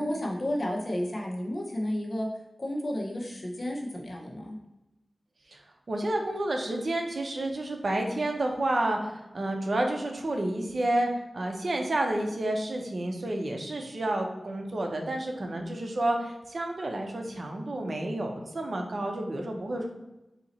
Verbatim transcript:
我想多了解一下你目前的一个工作的一个时间是怎么样的呢？我现在工作的时间其实就是白天的话，呃，主要就是处理一些呃线下的一些事情，所以也是需要工作的。但是可能就是说相对来说强度没有这么高，就比如说不会